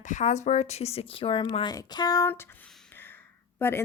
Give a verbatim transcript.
password to secure my account. But in